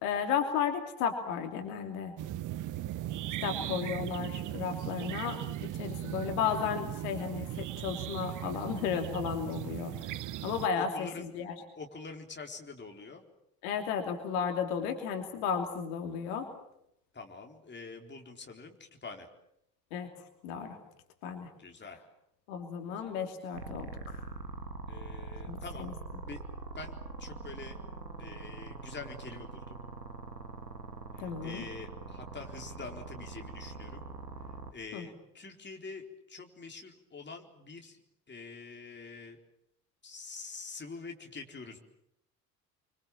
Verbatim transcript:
E, raflarda kitap var genelde. Kitap koyuyorlar raflarına. İçerisi böyle bazen şey hani çalışma alanları falan da oluyor. Ama bayağı sessiz bir yer. Okulların içerisinde de oluyor. Evet evet okullarda da oluyor. Kendisi bağımsız da oluyor. Tamam. Ee, buldum sanırım. Kütüphane. Evet doğru. Kütüphane. Güzel. O zaman beş dört olduk. Ee, tamam. Be, ben çok böyle e, güzel bir kelime buldum. Tamam. E, hatta hızlı da anlatabileceğimi düşünüyorum. E, Türkiye'de çok meşhur olan bir e, sıvı ve tüketiyoruz.